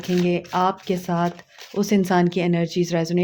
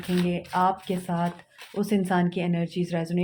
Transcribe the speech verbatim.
रखेंगे आपके साथ उस इंसान की एनर्जीज़ रेजोनेट